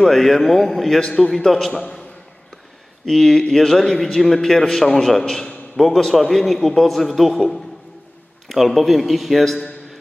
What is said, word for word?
Jemu jest tu widoczna. I jeżeli widzimy pierwszą rzecz, błogosławieni ubodzy w duchu, albowiem ich jest